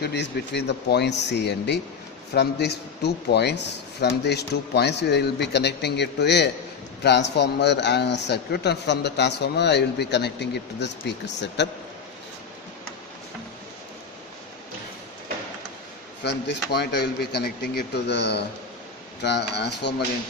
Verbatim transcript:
is between the points C and D. From these two points, from these two points, we will be connecting it to a transformer and circuit, and from the transformer, I will be connecting it to the speaker setup. From this point, I will be connecting it to the transformer in